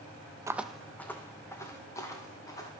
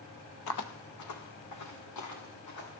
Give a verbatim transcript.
(no speech)